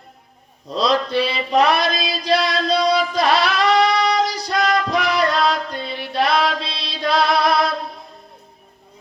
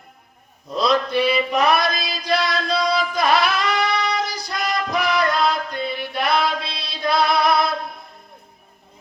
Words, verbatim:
হতে পারি যেন তার শাফায়াতের দাবিদার।